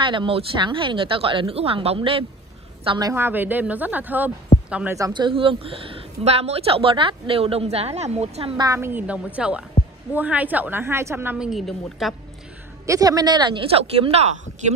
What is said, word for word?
Hay là màu trắng, hay là người ta gọi là nữ hoàng bóng đêm. Dòng này hoa về đêm nó rất là thơm. Dòng này dòng chơi hương. Và mỗi chậu Brad đều đồng giá là một trăm ba mươi nghìn đồng một chậu ạ. Mua hai chậu là hai trăm năm mươi nghìn đồng một cặp. Tiếp theo bên đây là những chậu kiếm đỏ. Kiếm